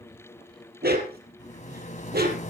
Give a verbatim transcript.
Yeah.